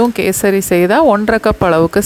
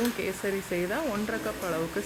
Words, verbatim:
கேசரி செய்தால் ஒன்றரை கப் அளவுக்கு